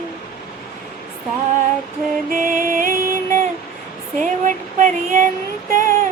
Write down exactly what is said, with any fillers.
साथ देईन शेवटपर्यंत.